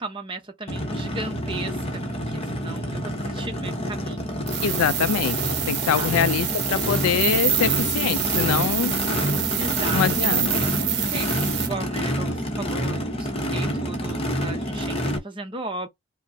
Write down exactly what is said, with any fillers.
colocar uma meta também gigantesca, porque senão eu vou desistir no meio do caminho. Exatamente, tem que ser algo realista pra poder ser eficiente, senão não Exato. adianta. É igual, né, igual você falou, eu estudei tudo, a gente ainda tá fazendo